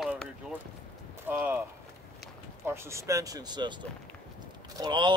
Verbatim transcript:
over here, George. Uh, our suspension system on all